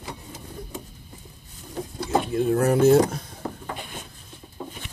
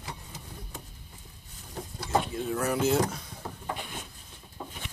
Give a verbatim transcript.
Get it around it.